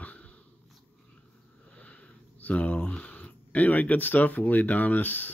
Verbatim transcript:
So, anyway, good stuff. Willie Adames.